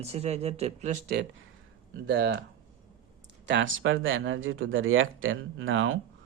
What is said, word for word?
Sensitizer tested the transfer the energy to the reactant. Now